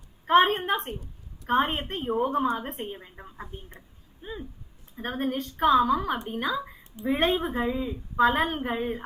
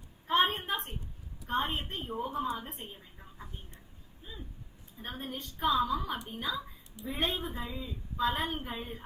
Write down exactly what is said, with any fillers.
காரியம்தான் செய்வோம். காரியத்தை யோகமாக செய்ய வேண்டும் அப்படின்ற உம் அதாவது நிஷ்காமம் அப்படின்னா விளைவுகள், பலன்கள்